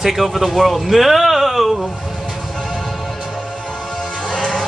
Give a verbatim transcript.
Take over the world. No!